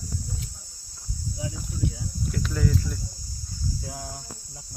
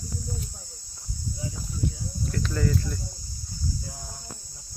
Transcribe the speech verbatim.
इथले इथले